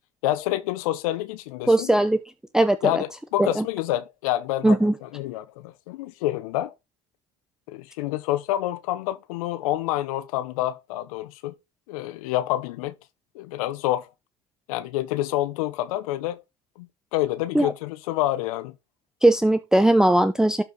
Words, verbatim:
Ya, sürekli bir sosyallik içindesin. Sosyallik. Evet, Yani, evet. bu Öyle. kısmı güzel. Yani, ben Hı hı. hakikaten en iyi arkadaşlarım iş yerinde. Eee, şimdi sosyal ortamda bunu online ortamda daha doğrusu, eee, yapabilmek, eee, biraz zor. Yani, getirisi olduğu kadar böyle böyle de bir Ya götürüsü var yani. Kesinlikle hem avantaj he